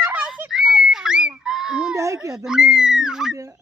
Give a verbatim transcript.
उद्या आहे की आता मी उद्या